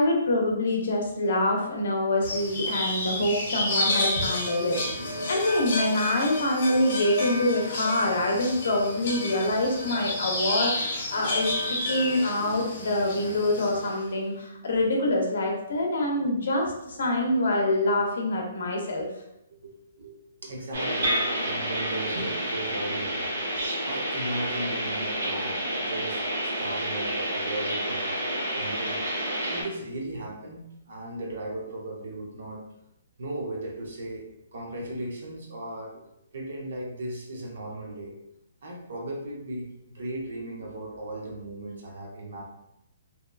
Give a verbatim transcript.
I will probably just laugh nervously and hope someone else handles it. And then when I finally get into the car, I will probably realize my award uh, is sticking out the windows or something ridiculous like that, and just sign while laughing at myself. Exactly. I totally agree. I imagine me in the car just staring at the award window, thinking, could this really happen? And the driver probably would not know whether to say congratulations or pretend like this is a normal day. I'd probably be daydreaming about all the moments I have imagined.